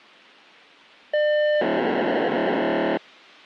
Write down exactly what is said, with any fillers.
(no speech)